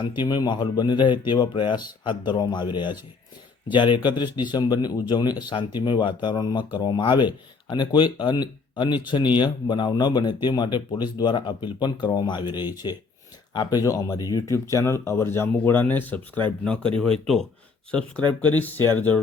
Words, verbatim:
શાંતિમય માહોલ બની રહે તેવા પ્રયાસ હાથ ધરવામાં આવી રહ્યા છે। જ્યારે એકત્રીસ ડિસેમ્બરની ઉજવણી શાંતિમય વાતાવરણમાં કરવામાં આવે અને કોઈ અન અનિચ્છનીય બનાવ ન બને તે માટે પોલીસ દ્વારા અપીલ પણ કરવામાં આવી રહી છે। આપે જો અમારી યુટ્યુબ ચેનલ અવર જાંબુઘોડાને સબસ્ક્રાઈબ ન કરી હોય તો સબસ્ક્રાઈબ કરી શેર જરૂર